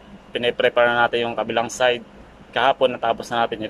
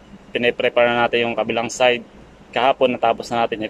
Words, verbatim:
piniprepare na natin yung kabilang side. Kahapon natapos na natin